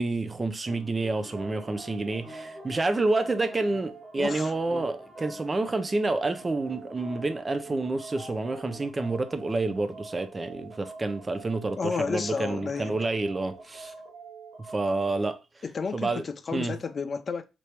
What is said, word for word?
خمسمية جنيه او سبعمية وخمسين جنيه. مش عارف الوقت ده كان يعني اوف. هو كان سبعمية وخمسين او ألف و... ما بين ألف ونص سبعمية وخمسين، كان مرتب قليل برضه ساعتها يعني، كان في ألفين وتلتاشر اه برضه لسه كان كان قليل. قليل اه فلا انت ممكن فبعد كنت تقاوم مم. ساعتها بمرتبك